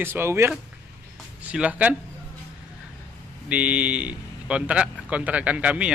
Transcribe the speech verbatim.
Siswa U B I R, silahkan di kontrak kontrakan kami ya.